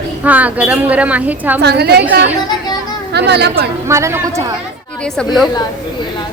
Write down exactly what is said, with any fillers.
हाँ गरम गरम आहे चहा. चांगले आहे का? हा मला पण. मला नको चहा. फिरे सब लोग.